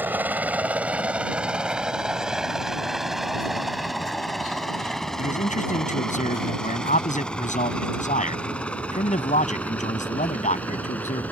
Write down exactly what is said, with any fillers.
It is interesting to observe that where an opposite result is desired, primitive logic enjoins the weather doctor to observe